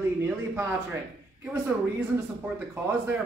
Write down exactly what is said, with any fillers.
Nearly Patrick, give us a reason to support the cause there.